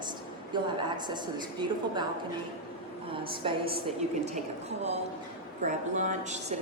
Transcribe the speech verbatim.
You'll have access to this beautiful balcony uh, space that you can take a call, grab lunch, sit